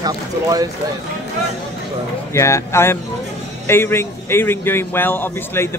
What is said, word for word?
Capitalised. So. Yeah, um, E-Ring, E-Ring doing well. Obviously, the